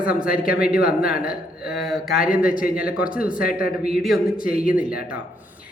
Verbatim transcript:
സംസാരിക്കാൻ വേണ്ടി വന്നതാണ്. കാര്യം എന്താ വെച്ച് കഴിഞ്ഞാൽ കുറച്ച് ദിവസമായിട്ടായിട്ട് വീഡിയോ ഒന്നും ചെയ്യുന്നില്ല കേട്ടോ.